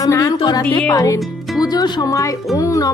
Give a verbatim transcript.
স্নান করাতে পারেন। পুজোর সময় ওম